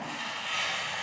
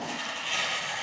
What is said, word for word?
(no speech)